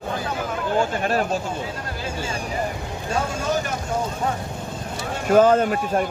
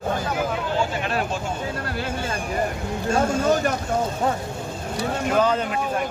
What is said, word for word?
मिट्टी